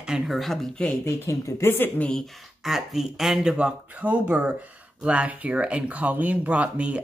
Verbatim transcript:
and her hubby Jay, they came to visit me at the end of October last year, and Colleen brought me